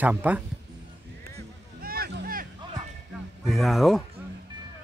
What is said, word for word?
Champa. Cuidado.